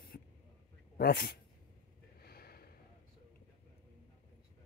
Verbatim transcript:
That's